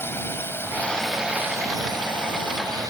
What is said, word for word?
(no speech)